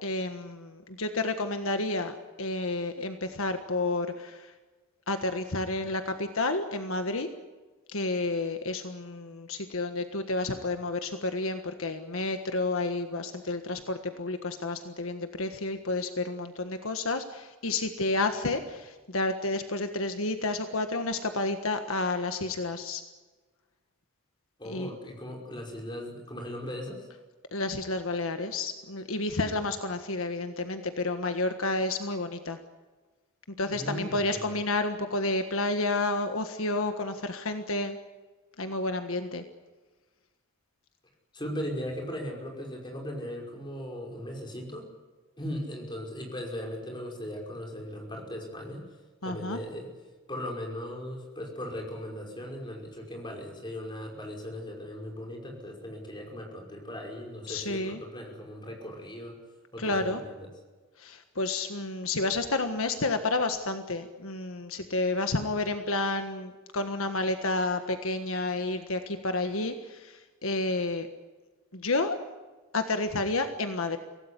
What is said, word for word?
eh, yo te recomendaría eh, empezar por aterrizar en la capital, en Madrid, que es un sitio donde tú te vas a poder mover súper bien porque hay metro, hay bastante, el transporte público está bastante bien de precio y puedes ver un montón de cosas. Y si te hace darte después de tres días o cuatro una escapadita a las islas, Oh, y ok, como las islas, ¿cómo es el nombre de esas? las Islas Baleares. Ibiza es la más conocida, evidentemente, pero Mallorca es muy bonita. Entonces también Mm, podrías ok. combinar un poco de playa, ocio, conocer gente. Hay muy buen ambiente. Súper, y mira que por ejemplo, pues yo tengo planeado ir como un mesecito, entonces, y pues obviamente me gustaría conocer gran parte de España, también Ajá. me, por lo menos, pues por recomendaciones me han dicho que en Valencia hay una, Valencia es una ciudad también muy bonita, entonces también quería como de pronto ir por ahí, no sé si de pronto Sí, planear como un recorrido, o qué me claro. recomiendas. Pues mm, si vas a estar un mes te da para bastante. Mm, si te vas a mover en plan con una maleta pequeña e ir de aquí para allí, eh, yo aterrizaría en Madrid.